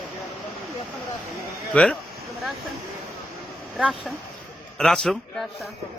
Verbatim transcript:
Where? Russia. Russia. Russia. Russia.